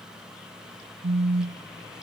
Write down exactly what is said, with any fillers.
(no speech)